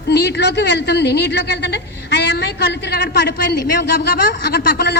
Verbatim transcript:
నీటిలోకి వెళ్తుంది. నీటిలోకి వెళ్తుంటే ఆ అమ్మాయి కళ్ళు తిరిగి అక్కడ పడిపోయింది. మేము గబగబా అక్కడ పక్కన